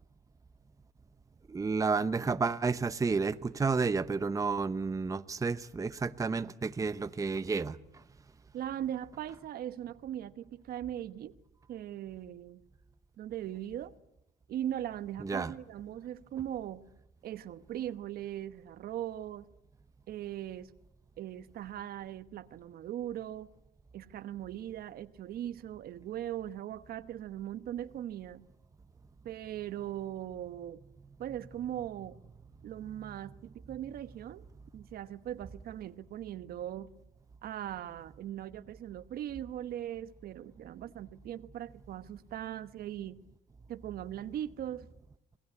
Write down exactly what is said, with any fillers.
La bandeja paisa, sí, la he escuchado de ella, pero no, no sé exactamente qué es lo que lleva. La bandeja paisa es una comida típica de Medellín, que- donde he vivido. Y no, la bandeja paisa, Ya, digamos, es como eso, frijoles, es arroz, es, es tajada de plátano maduro, es carne molida, es chorizo, es huevo, es aguacate, o sea, es un montón de comida. Pero pues es como lo más típico de mi región y se hace pues básicamente poniendo a, en una olla a presión los frijoles, pero llevan bastante tiempo para que coja sustancia y se pongan blanditos.